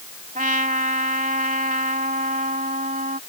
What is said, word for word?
(no speech)